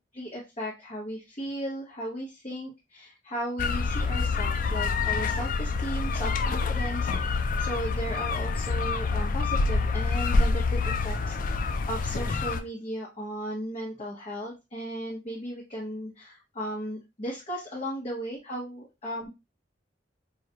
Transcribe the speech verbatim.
deeply affect how we feel, how we think, how we see ourselves, like our self-esteem, self-confidence. So there are also um, positive and negative effects of social media on mental health, and maybe we can um, discuss along the way how um,